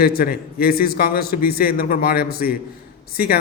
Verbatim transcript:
A C is Congress to B C A in the M C C